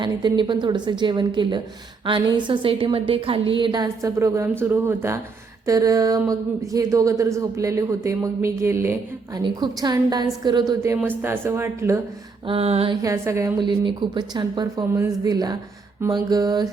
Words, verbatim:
आणि त्यांनी पण थोडंसं जेवण केलं आणि सोसायटीमध्ये खाली डान्सचा प्रोग्राम सुरू होता. तर मग हे दोघं तर झोपलेले होते. मग मी गेले आणि खूप छान डान्स करत होते. मस्त असं वाटलं. ह्या सगळ्या मुलींनी खूपच छान परफॉर्मन्स दिला. मग